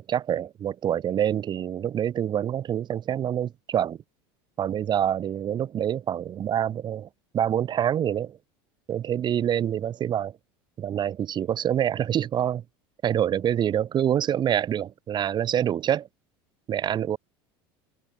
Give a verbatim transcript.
chắc phải một tuổi trở lên thì lúc đấy tư vấn các thứ xem xét nó mới chuẩn. Còn bây giờ thì cái lúc đấy khoảng ba ba bốn tháng gì đấy. Thế đi lên thì bác sĩ bảo lần này thì chỉ có sữa mẹ thôi, chứ có thay đổi được cái gì đâu, cứ uống sữa mẹ được là nó sẽ đủ chất, mẹ ăn uống